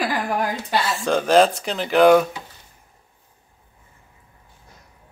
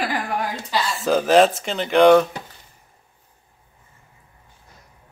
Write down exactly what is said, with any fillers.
I have a hard time. So that's going to go